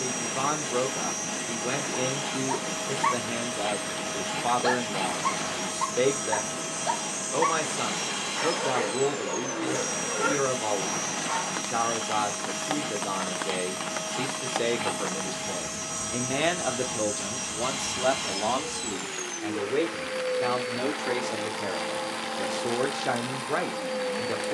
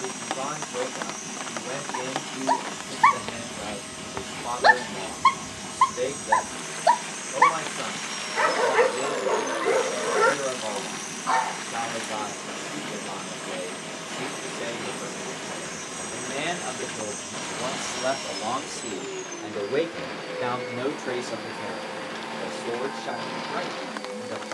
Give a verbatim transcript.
His bond broke up. He went in to kiss the hands of his father and mother. Begged them, "Oh my son, what my will to weakness and fear of all Shahrazad perceived the dawn of day, ceased to say her permitted prayer. The man of the pilgrims once slept a long sleep, and awaking, found no trace of the poem. The sword shining bright, and the